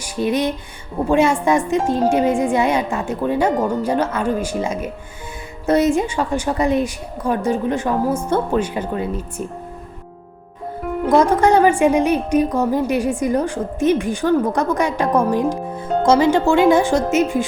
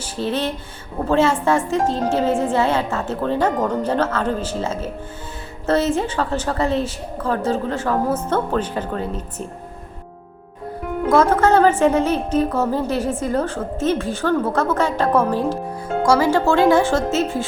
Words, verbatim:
সেরে উপরে আস্তে আস্তে তিনটে বেজে যায়, আর তাতে করে না গরম যেন আরও বেশি লাগে। তো এই যে সকাল সকাল এসে ঘরদোরগুলো সমস্ত পরিষ্কার করে নিচ্ছি। গতকাল আমার চ্যানেলে একটি কমেন্ট এসেছিল, সত্যি ভীষণ বোকা বোকা একটা কমেন্ট। কমেন্টটা পড়ে না সত্যি ভীষণ